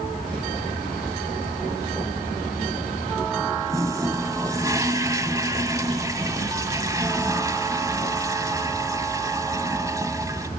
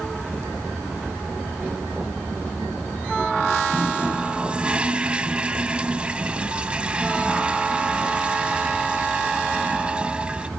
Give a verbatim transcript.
(no speech)